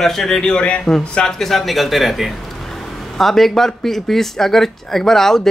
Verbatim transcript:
Ready हो रहे हैं, साथ के साथ निकलते रहते हैं। आप एक बार पी, पीस अगर एक बार आओ